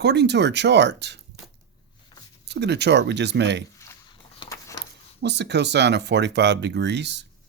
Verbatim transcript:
According to our chart, let's look at the chart we just made. What's the cosine of forty-five degrees?